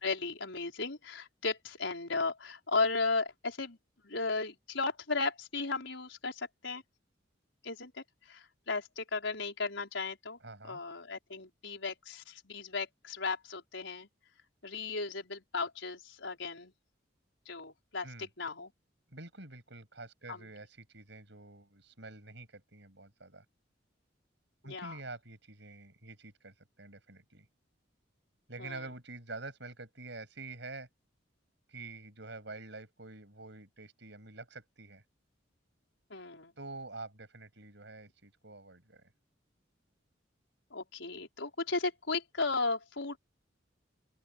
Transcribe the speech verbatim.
Really amazing tips and और uh, ऐसे cloth raps भी हम यूज कर सकते हैं, इजंट इट? प्लास्टिक अगर नहीं करना चाहें तो हाँ हाँ। I think B wax bees wax raps होते हैं, रीयूजेबल पाउचेस अगेन, जो हम्म। प्लास्टिक ना हो। बिल्कुल बिल्कुल, खासकर हम ऐसी चीजें जो स्मेल नहीं करती हैं बहुत ज्यादा, उनके या लिए आप ये चीजें ये चीज कर सकते हैं डेफिनेटली। लेकिन अगर हम्म वो चीज ज्यादा स्मेल करती है, ऐसी ही है कि जो है वाइल्ड लाइफ को ही- वो टेस्टी यम्मी लग सकती है, हम्म तो आप डेफिनेटली जो है इस चीज को अवॉइड करें। ओके, तो कुछ ऐसे क्विक फूड